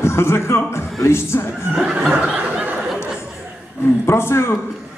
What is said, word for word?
Řekl lišce. Prosil